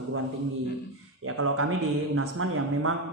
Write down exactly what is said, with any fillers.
perguruan tinggi. Ya kalau kami di Unasman yang memang